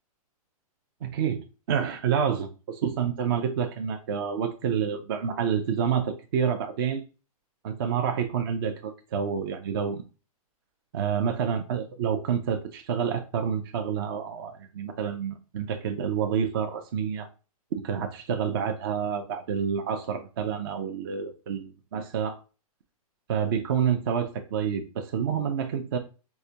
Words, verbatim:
اكيد. لازم، خصوصا انت ما قلت لك انك وقت ال- مع الالتزامات الكثيره بعدين انت ما راح يكون عندك وقت، او يعني لو آه، مثلا لو كنت تشتغل أكثر من شغلة، أو يعني مثلا عندك ال- الوظيفة الرسمية، ممكن حتشتغل بعدها بعد العصر مثلا أو ال- في المساء، فبيكون أنت وقتك ضيق. بس المهم أنك أنت